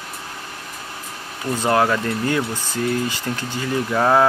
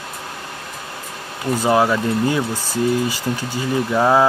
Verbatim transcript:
usar o H D M I, vocês têm que desligar